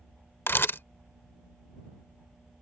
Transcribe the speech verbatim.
(no speech)